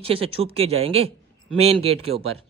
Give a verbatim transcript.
पीछे से छुप के जाएंगे मेन गेट के ऊपर।